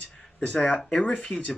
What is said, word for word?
as they are irrefutable